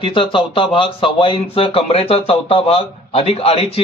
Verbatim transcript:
तिचा चौथा भाग, सव्वा इंच कमरेचा चौथा भाग अधिक अडीच